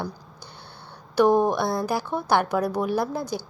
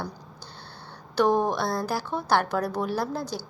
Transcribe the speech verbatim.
তো দেখো তারপরে বললাম না যে